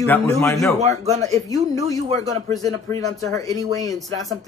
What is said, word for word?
that was my note. Weren't gonna, if you knew you weren't going to present a prenup to her anyway, and it's not something